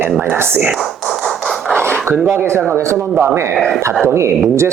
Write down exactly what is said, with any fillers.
엔 마이너스 일. 근과 계산하게 써놓은 다음에 봤더니 문제